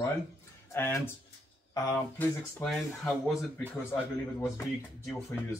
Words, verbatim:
right? And uh, please explain how was it, because I believe it was a big deal for you.